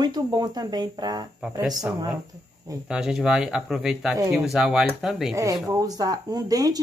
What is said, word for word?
Muito bom também para pressão, pressão alta. Né? É. Então a gente vai aproveitar aqui e é. usar o alho também, pessoal. É, vou usar um dente